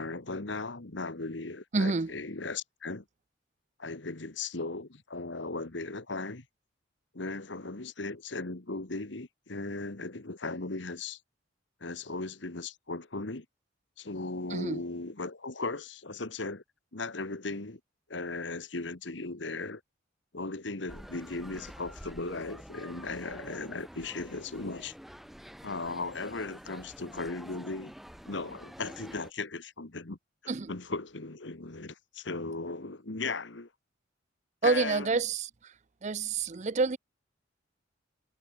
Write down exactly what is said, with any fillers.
marathon now, not really uh, like Mhm. a uh, sprint. I think it's slow, uh, one day at a time. Learn from the mistakes and improve daily. And I think the family has has always been a support for me. Mhm. So, but of course, as I've said, not everything uh, is given to you there. The only thing that they gave me is a comfortable life, and I and I appreciate that so much. Uh, however, it comes to career building, no, I did not get it from them, unfortunately. So yeah, Well, you know, and there's there's literally